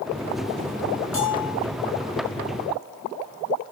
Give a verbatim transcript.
(no speech)